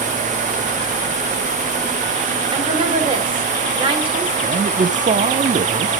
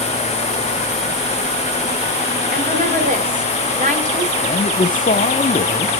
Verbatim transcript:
And remember this, nineteen... And it was fine.